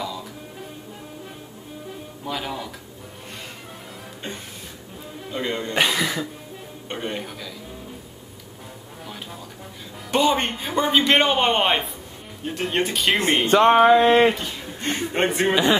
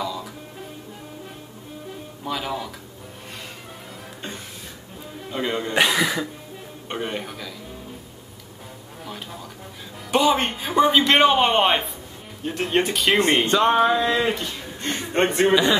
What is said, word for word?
Dog. My dog. Okay, okay. Okay, okay. My dog. Bobby, where have you been all my life? You have to, you have to cue me. Sorry. Like zoom in.